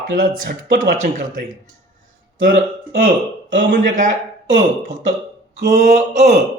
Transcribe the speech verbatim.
आपल्याला झटपट वाचन करता येईल. तर अ अ म्हणजे काय? अ फक्त क अ